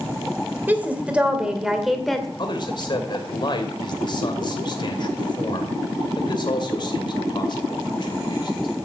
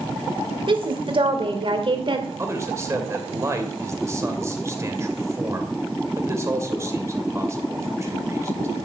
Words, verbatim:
This is the doll baby I gave birth. Others have said that light is the sun's substantial form, but this also seems impossible for two reasons.